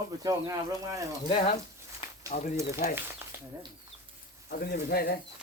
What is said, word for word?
ไปช่องงามลงมาเลยเหรอได้ครับเอาตัวนี้ไปใช้เอาตัวนี้ไปใช้ได้